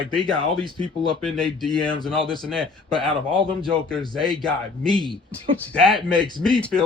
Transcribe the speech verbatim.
they got all these people up in their D Ms and all this and that, but out of all them jokers, they got me. That makes me feel